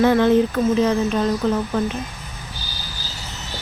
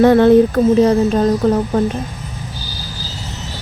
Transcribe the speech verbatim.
ஆனால் என்னால் இருக்க முடியாதுன்ற அளவுக்கு லவ் பண்ணுறேன்.